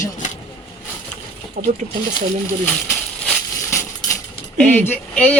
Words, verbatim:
আপু একটু ফোনটা সাইলেন্ট করে দিন। এই যে এই